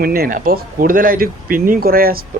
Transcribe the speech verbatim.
മുന്നേയാണ്. അപ്പോൾ കൂടുതലായിട്ട് പിന്നെയും കുറേ